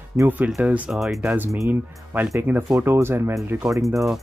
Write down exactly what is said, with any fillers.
new filters uh, it does mean while taking the photos and while recording the